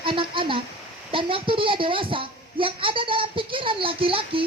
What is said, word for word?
anak-anak dan waktu dia dewasa, yang ada dalam pikiran laki-laki